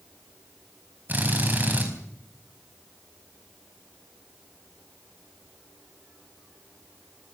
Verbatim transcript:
(no speech)